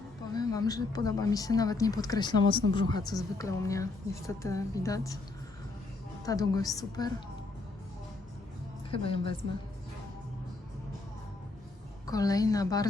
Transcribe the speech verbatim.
Powiem wam, że podoba mi się, nawet nie podkreśla mocno brzucha, co zwykle u mnie niestety widać. Ta długość super. Chyba ją wezmę. Kolejna bardzo